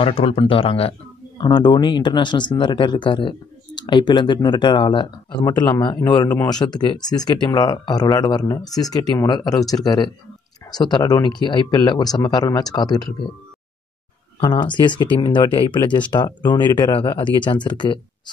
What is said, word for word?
அவரை ட்ரோல் பண்ணிட்டு வராங்க. ஆனால் தோனி இன்டர்நேஷ்னல்ஸ்லேருந்து தான் ரிட்டையர் இருக்கார், ஐபிஎல்லேருந்து இன்னும் ரிட்டையர் ஆகலை. அது மட்டும் இல்லாமல் இன்னும் ரெண்டு மூணு வருஷத்துக்கு சிஎஸ்கே டீமில் அவர் விளையாடுவார்னு சிஎஸ்கே டீம் ஓனர் அறிவிச்சிருக்காரு. ஸோ தல தோனிக்கு ஐபிஎல்லில் ஒரு செம்ம ஃபேரல் மேட்ச் காத்துக்கிட்டு இருக்கு. ஆனால் சிஎஸ்கே டீம் இந்த வாட்டி ஐபிஎல்ல ஜெயிச்சிட்டா தோனி ரிட்டையர் ஆக அதிக சான்ஸ் இருக்குது.